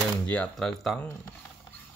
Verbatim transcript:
nhưng giờ trời tấn